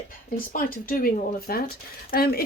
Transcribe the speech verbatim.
in spite of doing all of that. Um,